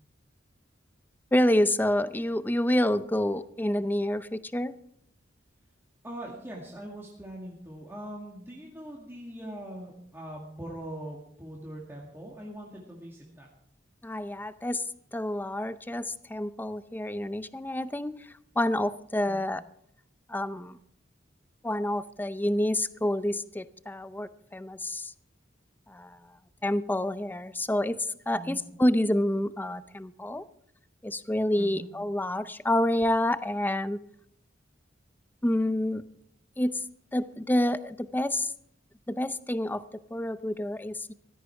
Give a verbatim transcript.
Really? So you you will go in the near future? Uh yes, I was planning to. Um do you know the uh uh Borobudur temple? I wanted to visit that. Ah, yeah, that's the largest temple here in Indonesia, and I think one of Mhm. the um, one of the UNESCO listed uh, world famous uh, temple here. So it's uh, it's Mhm. Buddhism uh, temple. It's really a Mhm. large area, and um, it's the the the best the best thing of the Borobudur is